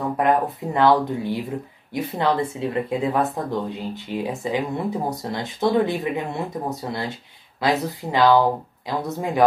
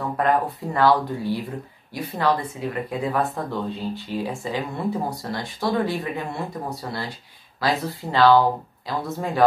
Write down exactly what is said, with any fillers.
Então, para o final do livro, e o final desse livro aqui é devastador, gente. Essa é muito emocionante, todo o livro ele é muito emocionante, mas o final é um dos melhores.